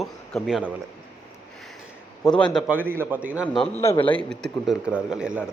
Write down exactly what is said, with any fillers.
கம்மியான விலை. பொதுவாக இந்த பகுதியில் பார்த்திங்கன்னா நல்ல விலை விற்று கொண்டு இருக்கிறார்கள் எல்லா இடத்துலையும்.